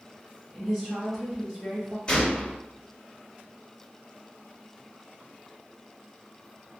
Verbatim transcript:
In his childhood, he was very foxy.